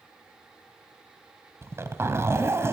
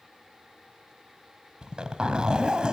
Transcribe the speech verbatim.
(no speech)